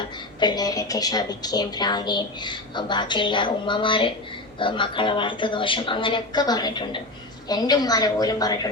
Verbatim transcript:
പിള്ളേരൊക്കെ ശപിക്കുകയും പ്രാകുകയും ബാക്കിയുള്ള ഉമ്മമാര് മക്കളെ വളർത്തു ദോഷം അങ്ങനെയൊക്കെ പറഞ്ഞിട്ടുണ്ട്. എൻ്റെ ഉമ്മാനെ പോലും പറഞ്ഞിട്ടുണ്ട്